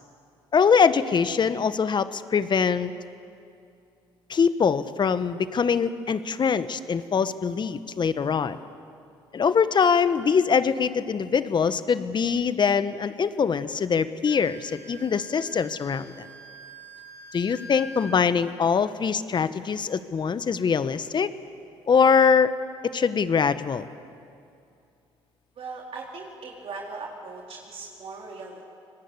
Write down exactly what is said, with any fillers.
Early education also helps prevent people from becoming entrenched in false beliefs later on. And over time, these educated individuals could be then an influence to their peers and even the systems around them. Do you think combining all three strategies at once is realistic? Or it should be gradual? Well, I think a gradual approach is more real,